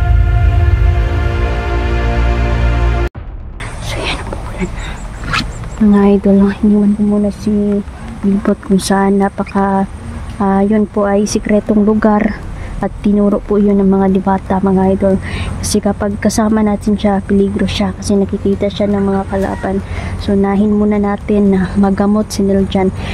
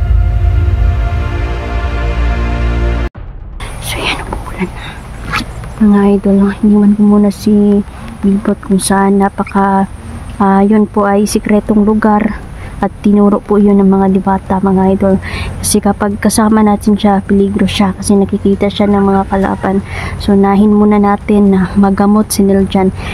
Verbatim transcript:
So yan, umuulan na. Mga idol, iniwan ko muna si Bilbot kung saan napaka uh, yun po ay sikretong lugar at tinuro po yun ng mga Diwata, mga idol. Kasi kapag kasama natin siya, peligro siya kasi nakikita siya ng mga kalaban. So nahin muna natin na magamot si Niljan.